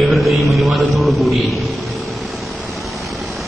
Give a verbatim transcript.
ഇവരുടെയും അനുവാദത്തോടു കൂടി